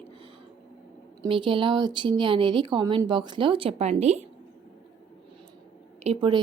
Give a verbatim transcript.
మీకు ఎలా వచ్చింది అనేది కామెంట్ బాక్స్లో చెప్పండి. ఇప్పుడు